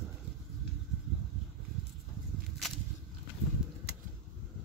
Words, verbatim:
(no speech)